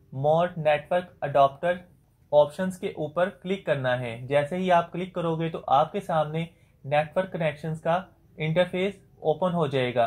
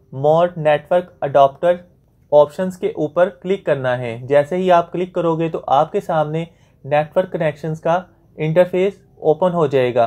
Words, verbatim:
मोर network adopter options के ऊपर click करना है। जैसे ही आप क्लिक करोगे तो आपके सामने नेटवर्क कनेक्शंस का इंटरफेस ओपन हो जाएगा।